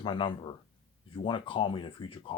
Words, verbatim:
my number. If you want to call me in the future, call